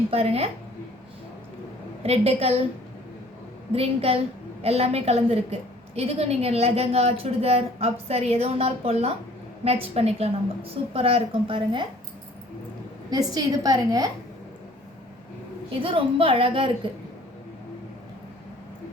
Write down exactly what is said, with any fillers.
பாருங்கள், ரெட்டு கல், க்ரீன் கல் எல்லாமே கலந்துருக்கு. இதுக்கும் நீங்கள் லெகங்கா, சுடிதார், அப் சாரி எது ஒன்றாலும் போடலாம், மேட்ச் பண்ணிக்கலாம். நம்ம சூப்பராக இருக்கும் பாருங்கள். நெக்ஸ்ட்டு இது பாருங்கள், இது ரொம்ப அழகாக இருக்குது.